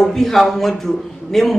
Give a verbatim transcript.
Obi ha nwodro ne